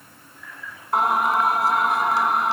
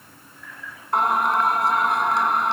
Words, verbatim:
(no speech)